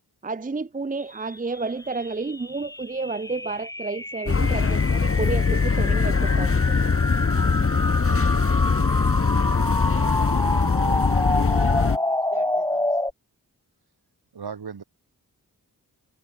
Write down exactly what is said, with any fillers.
அஜினி, புனே ஆகிய வழித்தடங்களில் மூணு புதிய வந்தே பாரத் ரயில் சேவையும் பிரதமர் மோடி கொடியசைத்து தொடங்கி வைத்திருக்கார். ராகவேந்திர